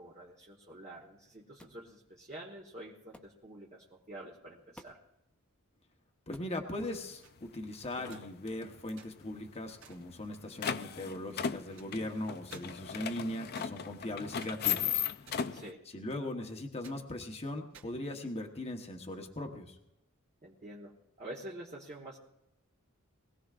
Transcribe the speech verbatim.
con radiación solar. ¿Necesito sensores especiales o hay fuentes públicas confiables para empezar? Pues mira, puedes utilizar y ver fuentes públicas como son estaciones meteorológicas del gobierno o servicios en línea que son confiables y gratuitos. Sí. Si luego necesitas más precisión, podrías invertir en sensores propios. Entiendo. A veces la estación más